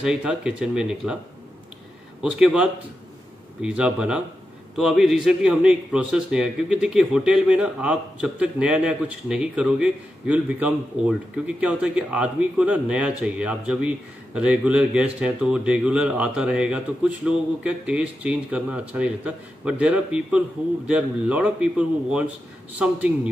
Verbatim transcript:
सही था, किचन में निकला। उसके बाद पिज़्ज़ा बना। तो अभी रिसेंटली हमने एक प्रोसेस नया, क्योंकि देखिए होटल में ना आप जब तक नया नया कुछ नहीं करोगे यू विल बिकम ओल्ड। क्योंकि क्या होता है कि आदमी को ना नया चाहिए। आप जब भी रेगुलर गेस्ट हैं तो रेगुलर आता रहेगा, तो कुछ लोगों को क्या टेस्ट चेंज करना अच्छा नहीं लगता। But there are people who there are lot of people who wants something new.